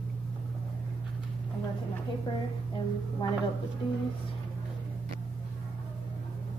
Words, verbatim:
I'm gonna take my paper and line it up with these.